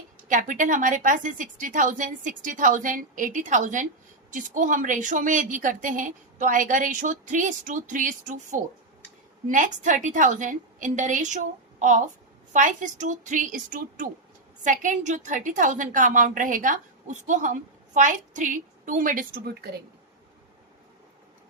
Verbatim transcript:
Capital हमारे पास है sixty thousand, sixty thousand, eighty thousand, जिसको हम रेशो में यदि करते हैं तो आएगा ratio three is to three is to four. Next thirty thousand in the ratio of five is to three is to to. Second जो थर्टी थाउजेंड का अमाउंट रहेगा उसको हम फाइव थ्री टू में डिस्ट्रीब्यूट करेंगे।